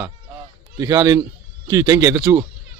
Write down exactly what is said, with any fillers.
你看你，去点给得住。